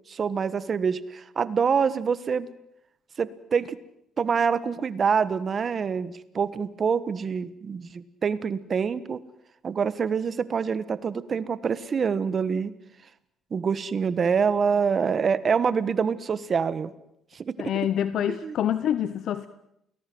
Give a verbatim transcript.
sou mais a cerveja. A dose, você, você tem que tomar ela com cuidado, né? De pouco em pouco, de, de tempo em tempo. Agora, a cerveja você pode ali estar todo o tempo apreciando ali o gostinho dela. É, é uma bebida muito sociável. É, e depois, como você disse,